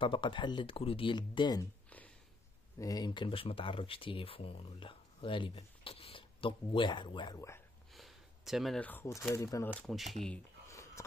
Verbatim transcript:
الطبقة بحال تقولوا ديال الدان، يمكن باش ما تعرقش التليفون ولا غالبا. دونك واعر واعر واعر. الثمن الخوت غالبا غتكون شي